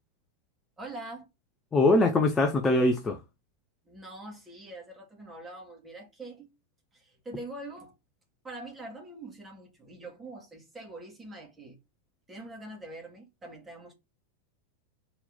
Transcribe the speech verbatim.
Hola. Hola, ¿cómo estás? No te había visto. No, sí, hace rato que no hablábamos. Mira que te tengo algo, para mí, la verdad, a mí me emociona mucho. Y yo como estoy segurísima de que tienes unas ganas de verme, también tenemos